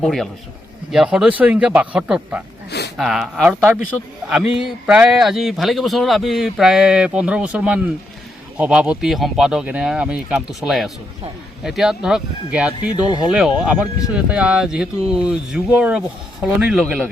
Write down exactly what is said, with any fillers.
পৰিয়াল হৈছোঁ। ইয়াৰ সদস্য সংখ্যা বাসত্তৰটা আৰু তাৰপিছত আমি প্ৰায় আজি ভালেকেইবছৰ আমি প্ৰায় পোন্ধৰ বছৰমান সভাপতি সম্পাদক এনে আমি কামটো চলাই আছোঁ। এতিয়া ধৰক জ্ঞাতি দল হ'লেও আমাৰ কিছু এটা যিহেতু যুগৰ সলনিৰ লগে লগে